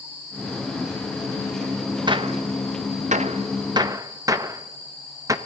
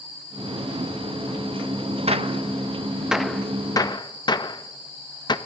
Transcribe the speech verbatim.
(no speech)